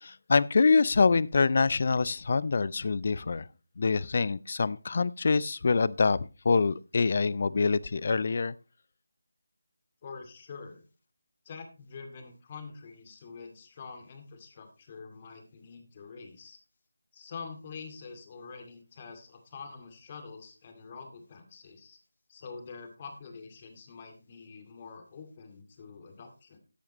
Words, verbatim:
I'm curious how international standards will differ. Do you think some countries will adopt full A I mobility earlier? For sure, tech driven countries with strong infrastructure might lead the race. Some places already test autonomous shuttles and robotaxis, so their populations might be more open to adoption.